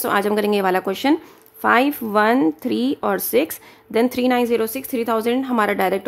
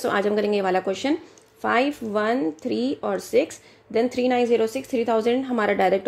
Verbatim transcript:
सो आज हम करेंगे ये वाला क्वेश्चन फाइव वन थ्री और six, then three nine zero six three thousand हमारा डायरेक्ट